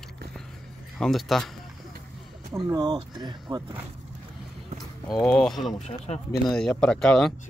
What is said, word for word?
¿A dónde está? Uno, dos, tres, cuatro. Oh, la muchacha viene de allá para acá, ¿verdad? Sí.